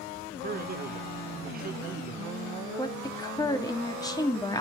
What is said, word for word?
What occurred in your chamber